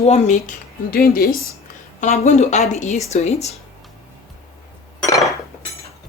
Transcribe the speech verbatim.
warm milk. I'm doing this and I'm going to add the yeast to it.